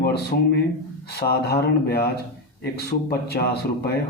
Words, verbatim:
वर्षों में साधारण ब्याज एक सौ पचास रुपये